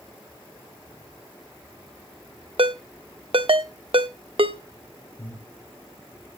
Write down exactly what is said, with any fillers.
(no speech)